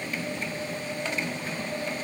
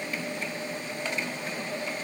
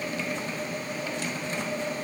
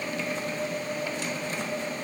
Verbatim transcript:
(no speech)